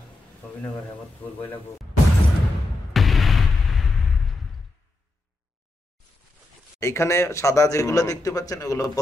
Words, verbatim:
स्वामीनगर हेमतपुर बैलापुर এখানে সাদা যেগুলো দেখতে পাচ্ছেন ওগুলো